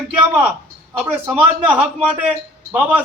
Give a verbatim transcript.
સંખ્યામાં આપણે સમાજના હક માટે બાબા